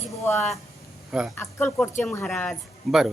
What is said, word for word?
बुवा, हा. अक्कलकोटचे महाराज. बरोबर.